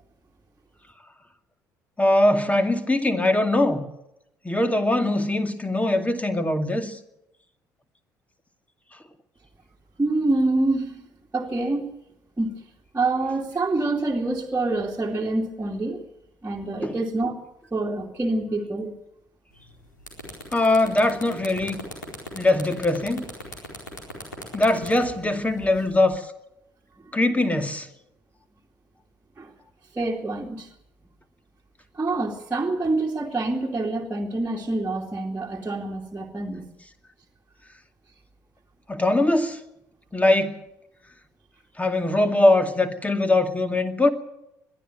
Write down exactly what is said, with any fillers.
Uh, frankly speaking, I don't know. You're the one who seems to know everything about this. Hmm. Okay. Uh, some drones are used for uh, surveillance only, and uh, it is not for uh, killing people. Uh, that's not really less depressing. That's just different levels of creepiness. Fair point. Ah, some countries are trying to develop international laws and uh, autonomous weapons. Autonomous? Like having robots that kill without human input?